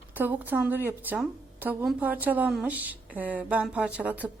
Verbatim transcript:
Tavuk tandır yapacağım. Tavuğum parçalanmış. Ben parçalatıp